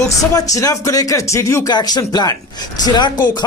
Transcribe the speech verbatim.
लोकसभा चुनाव को लेकर जेडीयू का एक्शन प्लान। चिराग को